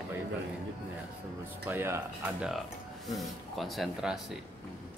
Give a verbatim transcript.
Supaya, supaya ada hmm. konsentrasi.